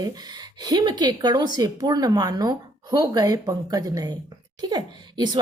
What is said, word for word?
Him के कणों से पूर्ण मानो हो गए पंकज नए। ठीक है, इस